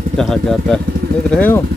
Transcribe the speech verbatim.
कहा जाता है। देख रहे हो।